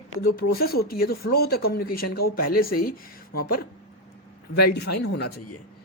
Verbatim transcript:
तो जो प्रोसेस होती है, जो फ्लो होता है कम्युनिकेशन का, वो पहले से ही वहाँ पर वेल डिफाइन होना चाहिए।